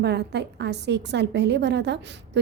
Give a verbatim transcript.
भरा था, आज से एक साल पहले भरा था। तो